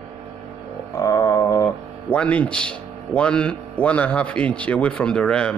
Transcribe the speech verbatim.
uh, one inch, one one and a half inch away from the ram.